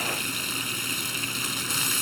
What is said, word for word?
(no speech)